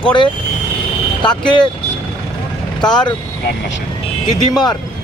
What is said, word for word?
করে তাকে তার দিদিমার